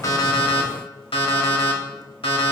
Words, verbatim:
(no speech)